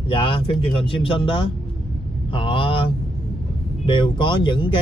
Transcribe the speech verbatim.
Dạ, phim truyền hình Simpson đó, họ đều có những cái